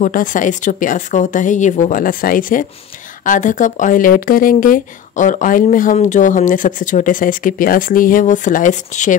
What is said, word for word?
छोटा साइज़ जो प्याज का होता है ये वो वाला साइज़ है। आधा कप ऑयल ऐड करेंगे और ऑयल में हम जो हमने सबसे छोटे साइज़ की प्याज ली है वो स्लाइस शेप